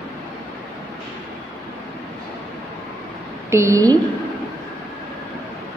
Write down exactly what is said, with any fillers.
T